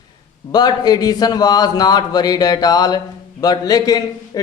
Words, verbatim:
But Edison was not worried at all. But लेकिन